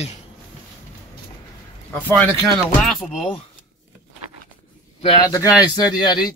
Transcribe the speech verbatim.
I find it kind of laughable that the guy said he had